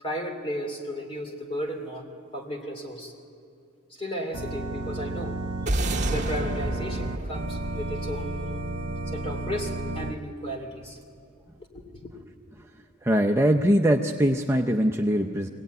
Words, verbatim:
private players to reduce the burden on public resource. Still, I hesitate because I know that privatization comes with its own set of risks and inequalities. Right, I agree that space might eventually represent